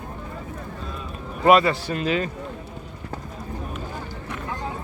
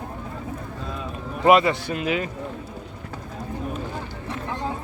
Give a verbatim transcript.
Kolay gelsin şimdi.